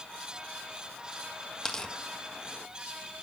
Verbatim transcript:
(no speech)